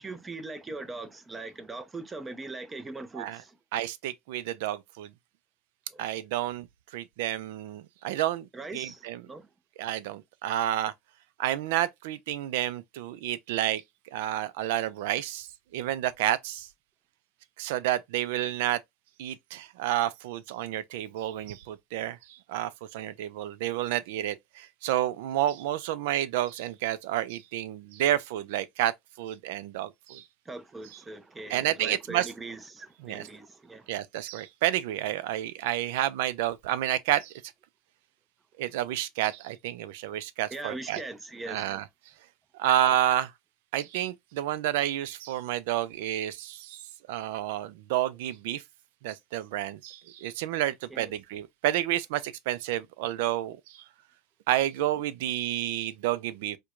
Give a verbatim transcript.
you feed like your dogs? Like dog foods or maybe like a human Uh, foods? I stick with the dog food. I don't treat them. I don't give Rice? them. No? I don't. Uh, I'm not treating them to eat like uh, a lot of rice. Even the cats, so that they will not eat uh, foods on your table when you put their uh, foods on your table. They will not eat it. So mo- most of my dogs and cats are eating their food, like cat food and dog food. Dog foods. And I Okay. think Like it's much. pedigrees. Yes, Pedigrees. Yeah. yes, that's correct. Pedigree. I I I have my dog. I mean, I cat. It's it's a wish cat. I think it was a wish cat Yeah. for Wish cat. cats. Yes. Uh, uh, I think the one that I use for my dog is uh, Doggy Beef. That's the brand. It's similar to Okay. Pedigree. Pedigree is much expensive, although I go with the Doggy Beef